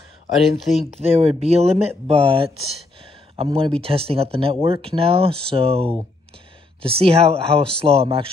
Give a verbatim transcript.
I didn't think there would be a limit, but I'm going to be testing out the network now, so to see how, how slow I'm actually